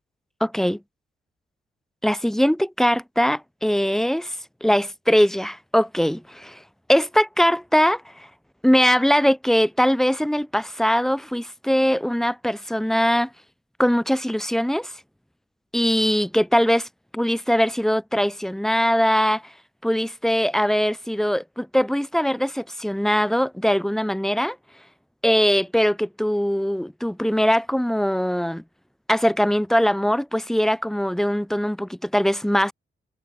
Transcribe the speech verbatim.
Ok, la siguiente carta es la estrella. Ok, esta carta me habla de que tal vez en el pasado fuiste una persona con muchas ilusiones y que tal vez pudiste haber sido traicionada, pudiste haber sido, pu- te pudiste haber decepcionado de alguna manera, eh, pero que tu, tu primera como acercamiento al amor, pues sí era como de un tono un poquito tal vez más